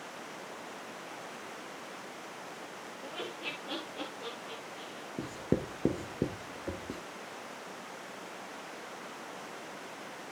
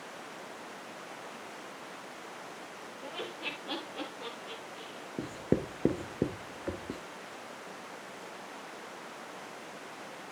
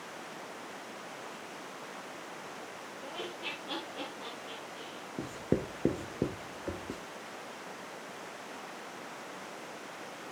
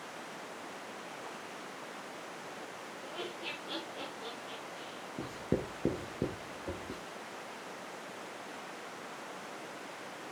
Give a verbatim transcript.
(no speech)